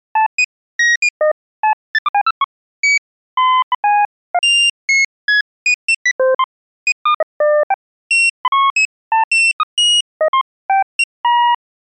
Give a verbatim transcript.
(no speech)